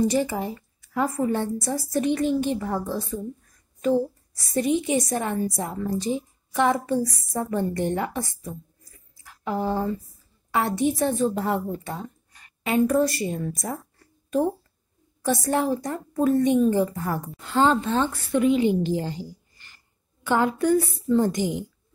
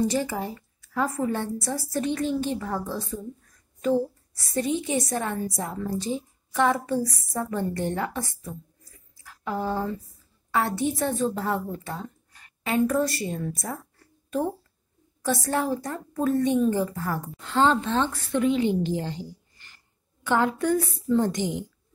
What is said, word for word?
म्हणजे काय? हा फुलांचा स्त्रीलिंगी भाग असून तो स्त्री केसरांचा म्हणजे कार्पल्सचा बनलेला असतो. आधीचा जो भाग होता अँड्रोशियमचा तो कसला होता? पुल्लिंग भाग. हा भाग स्त्रीलिंगी आहे. कार्पल्समध्ये